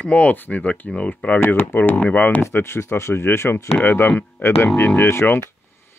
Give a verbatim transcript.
mocny, taki no już prawie że porównywalny z T trzysta sześćdziesiąt czy Edem, Edem pięćdziesiąt.